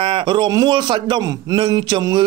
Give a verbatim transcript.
រមួលសាច់ដុំនិងជំងឺ